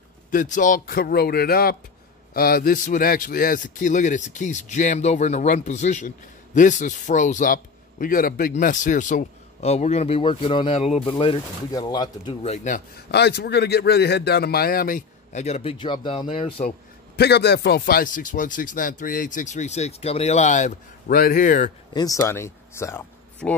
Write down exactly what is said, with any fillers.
that's all corroded up. Uh, this one actually has the key. Look at it. The key's jammed over in the run position. This is froze up. We got a big mess here, so uh, we're going to be working on that a little bit later because we got a lot to do right now. All right, so we're going to get ready to head down to Miami. I got a big job down there, so pick up that phone, five six one, six nine three, eight six three six, coming to you live right here in sunny South Florida.